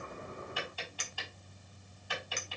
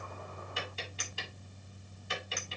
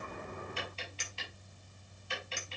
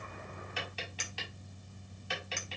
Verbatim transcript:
(no speech)